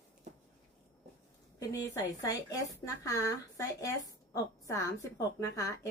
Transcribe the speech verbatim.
เป็นนี่ใส่ไซส์ เอส นะคะไซส์ เอส อกสามสิบหกนะคะ